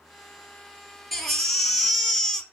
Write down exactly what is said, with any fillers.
(no speech)